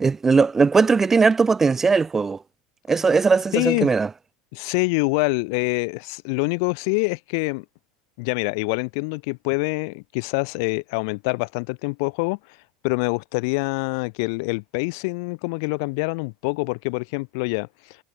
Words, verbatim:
Eh, lo, lo encuentro que tiene harto potencial el juego. Eso, esa es la sensación que Sí, me da. sí, yo igual. Eh, s- lo único sí es que, ya mira, igual entiendo que puede quizás eh, aumentar bastante el tiempo de juego, pero me gustaría que el, el pacing como que lo cambiaran un poco, porque por ejemplo ya.